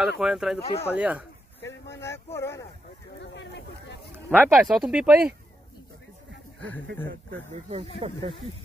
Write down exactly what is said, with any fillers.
Com ela atrás do pipa ali, ó. Ele manda é corona. Vai, pai, solta um pipa aí.